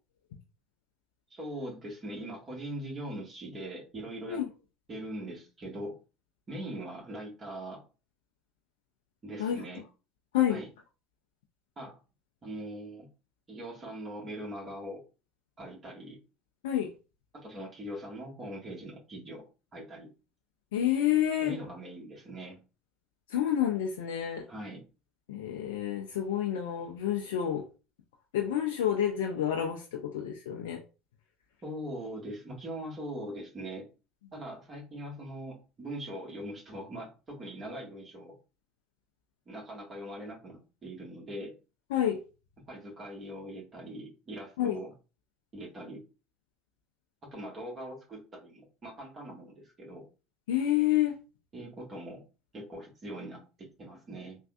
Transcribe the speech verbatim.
そうですね。今、個人事業主でいろいろやっうん。てるんですけど、メインはライターですね。ライター。はい。はい。あ、あのー企業さんのメルマガを書いたり、はい。あとその企業さんのホームページの記事を書いたり、えそういうのえ、がメインですね。そうなんですね。はい。ええ、すごいな。文章。え、文章で全部表すってことですよね。そうです。まあ、基本はそうですね。ただ、最近はその文章を読む人、まあ、特に長い文章をなかなか読まれなくなっているので、はい。やっぱり図解を入れたり、イラスはい。トを入れたり、あとまあ動画を作ったりも、まあ簡単なものですけど、ええ、っていうことも結構必要になってきてますね。